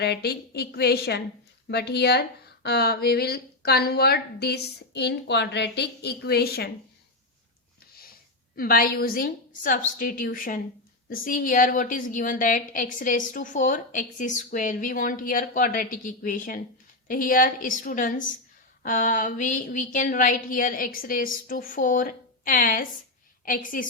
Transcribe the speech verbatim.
quadratic equation. But here uh, we will convert this in quadratic equation by using substitution. See here what is given, that x raised to four x square. We want here quadratic equation. Here students, uh, we, we can write here x raised to four as x